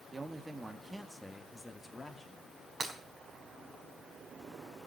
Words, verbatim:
The only thing one can't say is that it's rational.